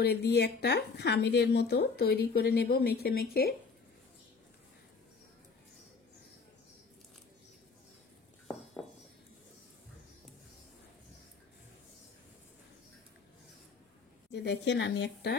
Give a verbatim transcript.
করে দিয়ে একটা খামিরের মতো তৈরি করে নেব মেখে মেখে। যে দেখেন আমি একটা